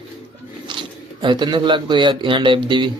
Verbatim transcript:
હવે તને નથી લાગતું યાર એન્ડ આપી દેવી?